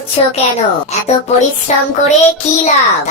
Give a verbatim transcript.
করছো কেন? এত পরিশ্রম করে কি লাভ?